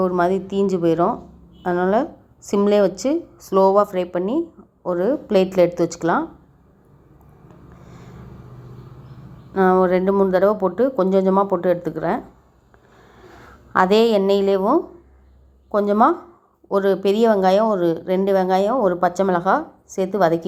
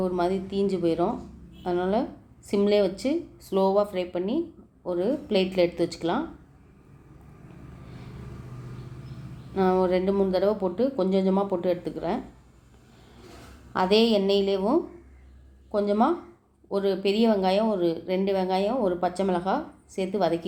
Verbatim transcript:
ஒரு மாதிரி தீஞ்சு போயிடும். அதனால் சிம்லேயே வச்சு ஸ்லோவாக ஃப்ரை பண்ணி ஒரு பிளேட்டில் எடுத்து வச்சுக்கலாம். நான் ஒரு ரெண்டு மூணு தடவை போட்டு கொஞ்சம் கொஞ்சமாக போட்டு எடுத்துக்கிறேன். அதே எண்ணெயிலேயும் கொஞ்சமாக ஒரு பெரிய வெங்காயம், ஒரு ரெண்டு வெங்காயம், ஒரு பச்சை மிளகாய் சேர்த்து வதக்கி